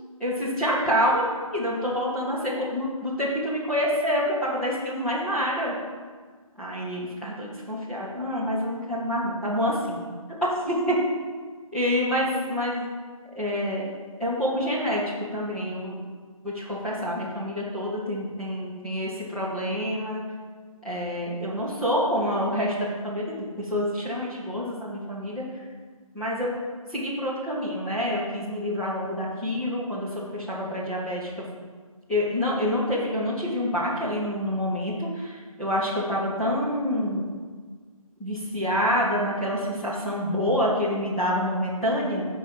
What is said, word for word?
Eu assisti a calma e não tô voltando a ser como do tempo que tu me conheceu, que eu estava dez quilos mais magra. Aí ele ficava todo desconfiado. Não, mas eu não quero mais não, tá bom assim. E, mas mas é, é um pouco genético também, eu vou te confessar, minha família toda tem, tem, tem esse problema. É, eu não sou como o resto da minha família, tem pessoas extremamente boas na minha família, mas eu segui por outro caminho, né? Eu quis me livrar logo daquilo. Quando eu soube que eu estava pré-diabética, eu não, eu, não teve, eu não tive um baque ali no, no momento. Eu acho que eu estava tão viciada naquela sensação boa que ele me dava momentânea,